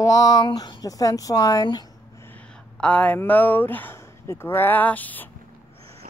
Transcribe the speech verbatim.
along the fence line. I mowed the grass